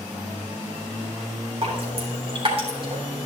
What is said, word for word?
(no speech)